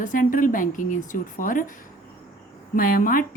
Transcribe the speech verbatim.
central banking institute for Myanmar